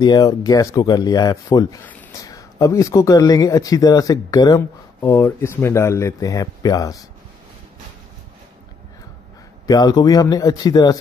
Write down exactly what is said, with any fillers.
दिया है और गैस को कर लिया है फुल। अब इसको कर लेंगे अच्छी तरह से गरम और इसमें डाल लेते हैं प्याज। प्याज को भी हमने अच्छी तरह से